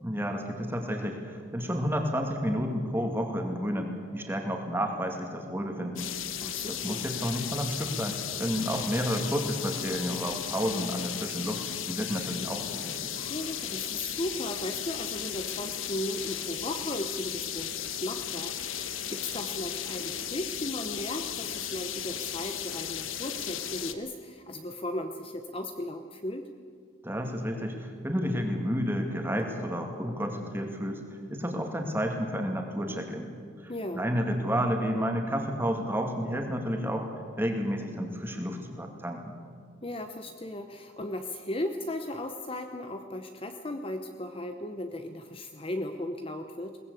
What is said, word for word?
Ja, das gibt es tatsächlich. Denn schon hundertzwanzig Minuten pro Woche im Grünen, die stärken auch nachweislich das Wohlbefinden. Das muss jetzt noch nicht mal am Stück sein, denn auch mehrere kurze Spaziergänge oder auch Pausen an der frischen Luft, die wirken natürlich auch zusätzlich. Ja, das ist super, weißt du, also hundertzwanzig Minuten pro Woche, ich finde das wirklich machbar. Gibt es da vielleicht einen Trick, wie man merkt, dass es mal wieder Zeit für eine Naturtechnik ist, also bevor man sich jetzt ausgelaugt fühlt? Das ist richtig. Wenn du dich irgendwie müde, gereizt oder auch unkonzentriert fühlst, ist das oft ein Zeichen für einen Natur-Check-in. Ja. Kleine Rituale wie meine Kaffeepause draußen, die helfen natürlich auch, regelmäßig dann frische Luft zu tanken. Ja, verstehe. Und was hilft, solche Auszeiten auch bei Stress dann beizubehalten, wenn der innere Schweinehund laut wird?